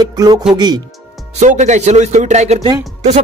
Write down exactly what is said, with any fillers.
Clock होगी। So okay guys, चलो इसको भी ट्राई करते हैं। तो सब